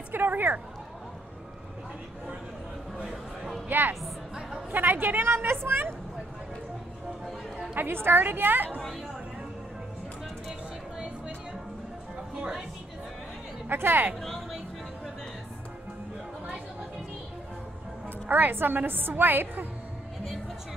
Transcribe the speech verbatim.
Let's get over here. Yes. Can I get in on this one? Have you started yet? Of course. Okay. All right, so I'm going to swipe.